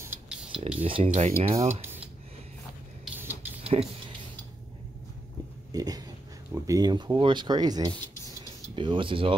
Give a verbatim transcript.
So it just seems like now we're being poor is crazy. Bills is all